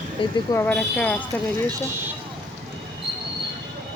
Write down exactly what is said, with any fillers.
এই দেখো আবার একটা রাস্তা বেরিয়েছে।